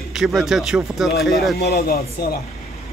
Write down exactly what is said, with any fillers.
كيف تشوف تضحيات؟ لا مرضات صراحة.